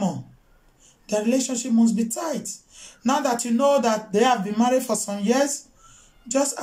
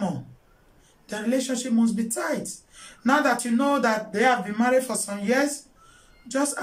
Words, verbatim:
more. Their relationship must be tight. Now that you know that they have been married for some years, just